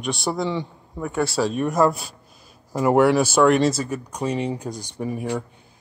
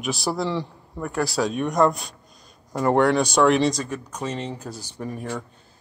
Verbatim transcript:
Just so then, like I said, you have an awareness. Sorry, it needs a good cleaning because it's been in here.